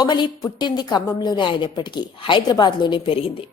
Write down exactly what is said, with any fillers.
కోమలి పుట్టింది ఖమ్మంలోనే అయినప్పటికీ హైదరాబాద్ లోనే పెరిగింది.